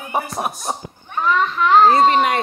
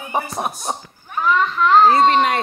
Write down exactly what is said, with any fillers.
business. Uh-huh. You be nice.